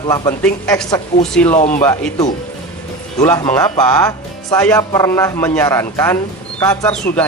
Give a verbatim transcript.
Setelah penting eksekusi lomba itu. Itulah mengapa saya pernah menyarankan kacer sudah